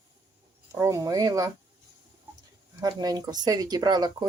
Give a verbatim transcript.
промила. Гарненько все відібрала